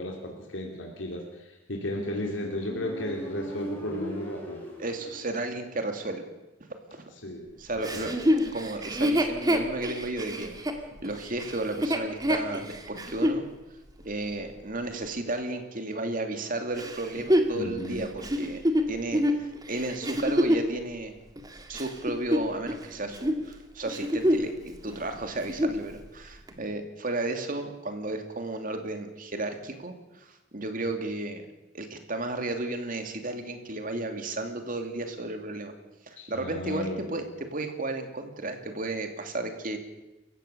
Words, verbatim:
las partes queden tranquilas y queden felices. Entonces yo creo que resuelvo por lo menos. Eso, ser alguien que resuelve. Sí. O sea, lo, lo, como esa misma que dijo yo de que los jefes o la persona que está después que uno eh, no necesita a alguien que le vaya a avisar de los problemas todo el día, porque tiene él en su cargo ya tiene sus propios, a menos que sea su, su asistente y tu trabajo sea avisarle, pero eh, fuera de eso, cuando es como un orden jerárquico, yo creo que el que está más arriba tuyo no necesita a alguien que le vaya avisando todo el día sobre el problema. De repente igual te puede, te puede jugar en contra, te puede pasar que